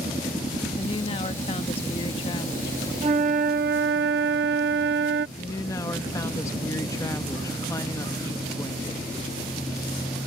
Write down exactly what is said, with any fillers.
The noon hour found its weary traveler. The noon hour found its weary traveler climbing up each blanket.